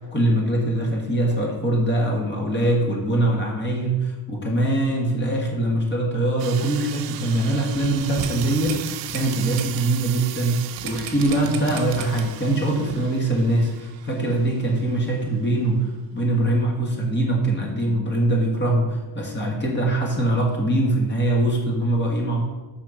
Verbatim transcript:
كل المجالات اللي دخل فيها سواء الخردة أو المقاولات والبنى والعماير، وكمان في الآخر لما اشترى الطيارة وكل الحاجات اللي كان بيعملها خلال المسلسل ديت كانت بدايات جميلة جدا. واحكي لي بقى ده أقول لك على حاجة، كان شاطر في إنه يكسب الناس. فاكر قد إيه كان في مشاكل بينه وبين إبراهيم محفوظ سردينة، وكان قد إيه إبراهيم ده بيكرهه، بس بعد كده حسن علاقته بيه وفي النهاية وصلوا إن هما بقوا إيه مع